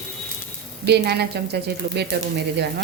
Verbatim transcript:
બે નાના ચમચા જેટલું બેટર ઉમેરી દેવાનું.